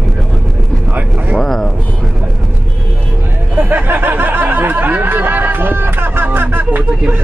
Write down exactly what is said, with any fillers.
Wow. Wait,